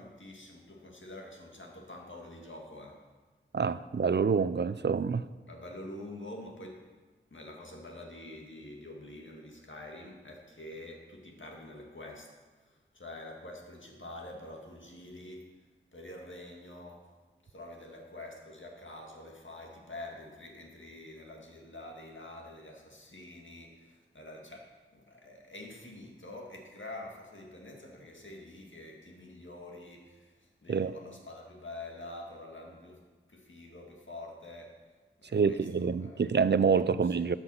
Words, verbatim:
Tantissimo, tu considera che sono centottanta ore di gioco, eh. Ah, bello lungo, insomma. È bello lungo, ma poi ma la cosa bella di, di, di Oblivion, di Skyrim, è che tu ti perdi nelle quest. Cioè la quest principale, però tu giri per il regno, trovi delle quest così a caso, le fai, ti perdi, entri, entri nella gilda dei ladri, degli assassini, eh, cioè è infinito e ti crea una forte dipendenza perché sei lì che ti migliori, Sì, devi con la spada più bella, con l'arma più, più figo, più forte, e sì, ti, questo ti è... prende molto come gioco.